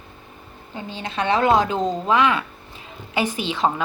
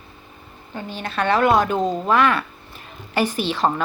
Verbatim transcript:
ตัวนี้นะคะแล้วรอดูว่าไอสีของ